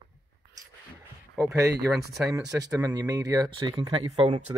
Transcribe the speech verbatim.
Up here, your entertainment system and your media, so you can connect your phone up to the